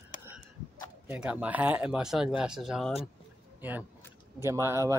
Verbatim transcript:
And got my hat and my sunglasses on, and get my